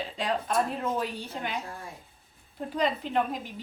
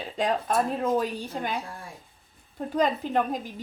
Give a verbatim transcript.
แล้วเอานี่โรยอย่างนี้ใช่ไหมใช่เพื่อนๆพี่น้องให้บี